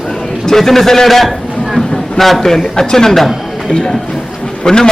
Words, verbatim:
ചേച്ചിന്റെ സ്ഥലയുടെ നാട്ടുകാര്. അച്ഛനുണ്ടോ? ഇല്ല. ഒന്നും